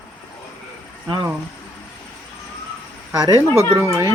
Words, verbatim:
Oh. Karen, nag-growing.